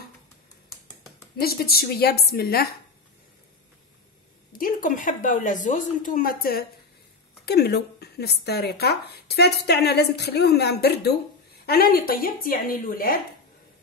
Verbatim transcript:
نجبد شويه بسم الله. دير لكم حبه ولا زوز وانتم تكملوا نفس الطريقه. التفاتف تاعنا لازم تخليوهم يبردوا. انا اللي طيبت يعني الاولاد